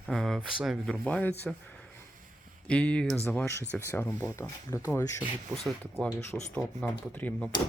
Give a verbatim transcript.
все відрубається і завершиться вся робота. Для того, щоб відпустити клавішу стоп, нам потрібно